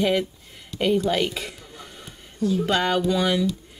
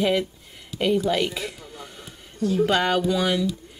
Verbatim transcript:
had a like buy one